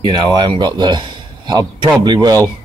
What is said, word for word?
you know, I haven't got the... I probably will